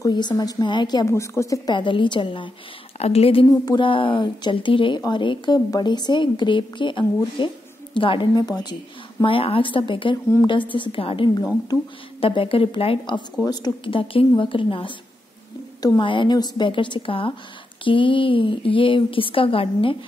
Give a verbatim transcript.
को ये समझ में आया कि अब उसको सिर्फ पैदल ही चलना है। अगले दिन वो पूरा चलती रही और एक बड़े से ग्रेप के अंगूर के गार्डन में पहुंची। माया asked the beggar whom does this garden belong to? The beggar replied, of course to the king Vakranath. तो माया ने उस बेगर से कहा कि ये किसका गार्डन है?